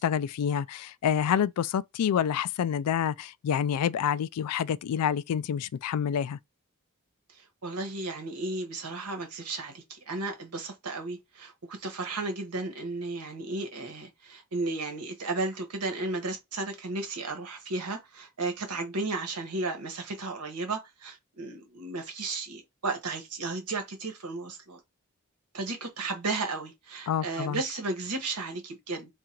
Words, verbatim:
تشتغلي فيها، آآ هل اتبسطتِ والّا حاسة إن ده يعني عبء عليكِ وحاجة تقيلة عليكِ أنتِ مش متحملاها؟ والله يعني إيه، بصراحة ما اكذبش عليكِ، أنا اتبسطت أوي، وكنت فرحانة جدًا إن يعني إيه، آآ إن يعني اتقبلت وكده، لإن المدرسة أنا كان نفسي أروح فيها، آآ كانت عاجباني عشان هي مسافتها قريبة، م ما فيش وقت هيض هيضيع كتير في المواصلات، فدي كنت حاباها أوي، آه آآ طبعًا. بس ما اكذبش عليكِ بجد.